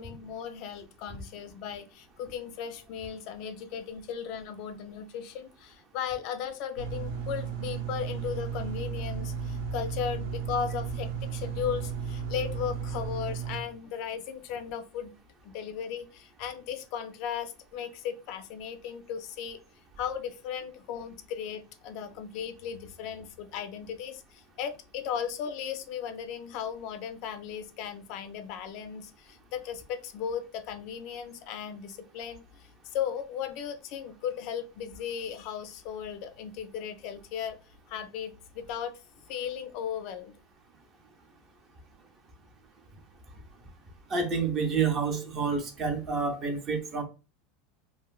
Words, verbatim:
becoming more health conscious by cooking fresh meals and educating children about the nutrition, while others are getting pulled deeper into the convenience culture because of hectic schedules, late work hours, and the rising trend of food delivery. And this contrast makes it fascinating to see how different homes create the completely different food identities. Yet it also leaves me wondering how modern families can find a balance that respects both the convenience and discipline. So, what do you think could help busy household integrate healthier habits without feeling overwhelmed? I think busy households can uh, benefit from